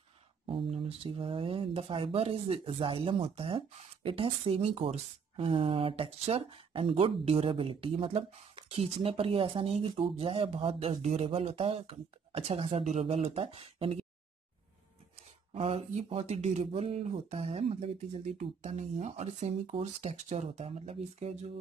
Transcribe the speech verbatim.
ओम नमः शिवाय। The fibre is xylem होता है, it has semi course texture and good durability. मतलब खींचने पर ये ऐसा नहीं है कि टूट जाए, बहुत ड्यूरेबल होता है, अच्छा खासा ड्यूरेबल होता है, यानी कि और ये बहुत ही ड्यूरेबल होता है, मतलब इतनी जल्दी टूटता नहीं है। और सेमी कोर्स टेक्सचर होता है, मतलब इसके जो